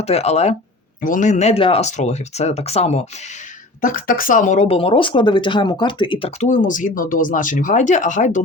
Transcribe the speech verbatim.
але вони не для астрологів. Це так само, так, так само робимо розклади, витягаємо карти і трактуємо згідно до значень в гайді, а гайд до